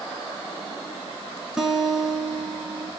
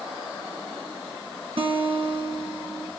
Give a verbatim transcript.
(no speech)